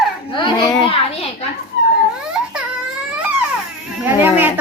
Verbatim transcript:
เออนี่ให้ก่อนเดี๋ยวเดี๋ยวแม่